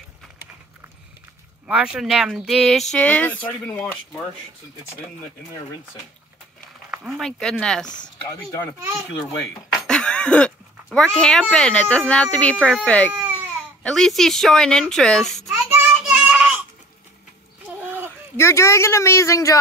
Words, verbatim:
Washing them dishes. It's already been washed, Marsh. It's, it's in, the, in there rinsing. Oh my goodness. Gotta be done a particular way. We're camping. It doesn't have to be perfect. At least he's showing interest. You're doing an amazing job.